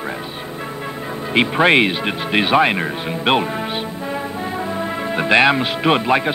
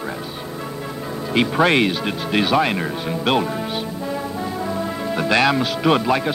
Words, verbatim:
dress. He praised its designers and builders. The dam stood like a